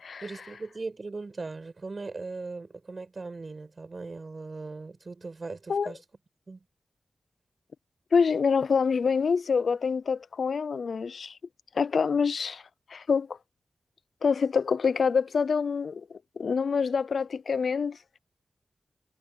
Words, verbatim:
Por isso é que eu te ia perguntar, como é, ah, como é que está a menina? Está bem? Ela, tu, tu, vai, tu ficaste com ela? Pois ainda não falámos bem nisso, eu agora tenho estado com ela, mas. Epá, mas. Fogo. Está a ser tão complicado. Apesar dele não me ajudar praticamente,